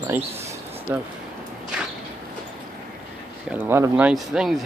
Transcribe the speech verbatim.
Nice stuff. Got a lot of nice things